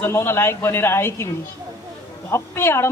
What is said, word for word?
जन्माउन लायक बनेर आएकी हुन्। भव्य